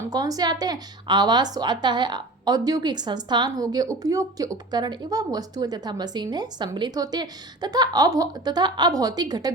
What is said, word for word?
कौन से आते हैं? आवास आता है, औद्योगिक संस्थान हो गए, उपयोग के उपकरण एवं वस्तुएं तथा मशीनें सम्मिलित होते हैं तथा अब तथा अभौतिक घटक